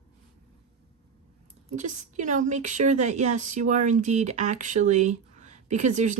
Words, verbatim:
And just, you know, make sure that, yes, you are indeed actually, because there's